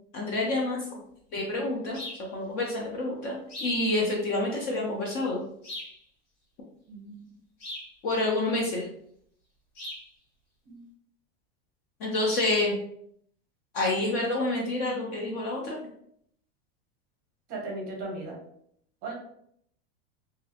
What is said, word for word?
Andrea Llamas le pregunta, o sea, cuando conversan le pregunta, y efectivamente se habían conversado por algunos meses. Entonces, ahí es verdad o es mentira lo que dijo la otra. O sea, te mintió tu amiga.